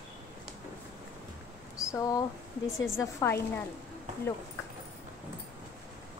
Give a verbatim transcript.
So this is the final look.